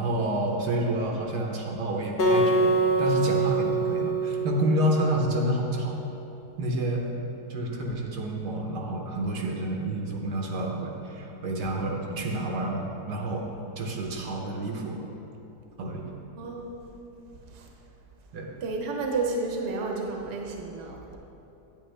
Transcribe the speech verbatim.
然后所以说好像吵到我也不太觉得，但是讲话肯定可以了。那公交车上是真的好吵，那些就是特别是周末，然后很多学生一坐公交车回回家或者去哪玩，然后就是吵得离谱，吵得离谱。哦。对。对，他们就其实是没有这种类型的。